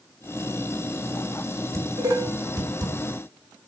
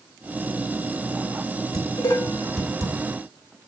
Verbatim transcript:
(no speech)